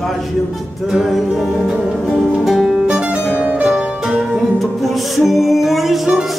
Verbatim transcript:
a gente tem. Um topo sujo